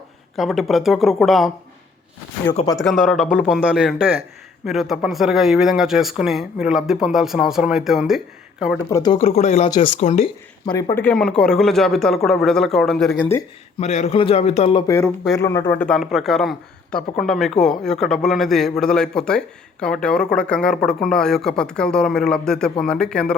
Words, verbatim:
కాబట్టి ప్రతి ఒక్కరు కూడా ఈ యొక్క పథకం ద్వారా డబ్బులు పొందాలి అంటే మీరు తప్పనిసరిగా ఈ విధంగా చేసుకుని మీరు లబ్ధి పొందాల్సిన అవసరం అయితే ఉంది. కాబట్టి ప్రతి ఒక్కరు కూడా ఇలా చేసుకోండి. మరి ఇప్పటికే మనకు అర్హుల జాబితాలు కూడా విడుదల కావడం జరిగింది. మరి అర్హుల జాబితాల్లో పేరు పేర్లు ఉన్నటువంటి దాని ప్రకారం తప్పకుండా మీకు ఈ యొక్క డబ్బులు అనేది విడుదలైపోతాయి. కాబట్టి ఎవరు కూడా కంగారు పడకుండా ఈ యొక్క పథకాల ద్వారా మీరు లబ్ధి అయితే పొందండి. కేంద్ర